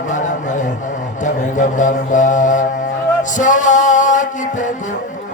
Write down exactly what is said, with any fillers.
Sawaki pego